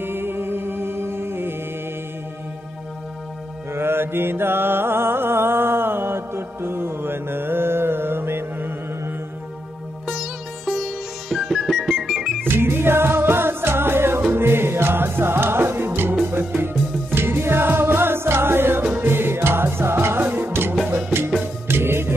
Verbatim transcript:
රජින්දා තුටුවන මෙන් සිරියාවසාය උනේ ආසාවි භූපති සිරියාවසාය උනේ ආසාවි භූපති